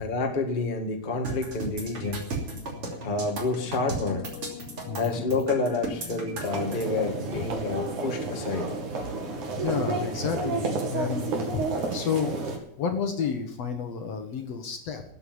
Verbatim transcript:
rapidly and the conflict in the region uh, grew sharper as local Arabs felt uh, they were being uh, pushed aside. Yeah, exactly. And so, what was the final uh, legal step?